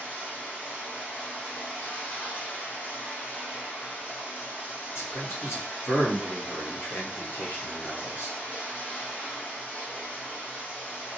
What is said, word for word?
Perhaps was a firm believer in transplantation and metals.